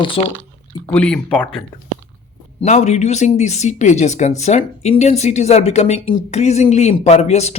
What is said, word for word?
also equally important. Now, reducing the seepage is concerned, Indian cities are becoming increasingly impervious to